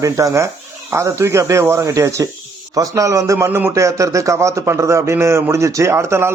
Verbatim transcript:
அப்படின்ட்டாங்க. அதை தூக்கி அப்படியே ஓரம் கட்டியாச்சு. ஃபர்ஸ்ட் நாள் வந்து மண்ணு முட்டை ஏற்றுறது, கவாத்து பண்ணுறது அப்படின்னு முடிஞ்சிச்சு. அடுத்த நாள்